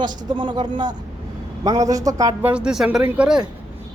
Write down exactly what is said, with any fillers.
রাষ্ট্র তো মনে করেন না, বাংলাদেশে তো কাঠ বাঁশ দিয়ে সেন্টারিং করে,